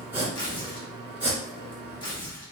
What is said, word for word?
(no speech)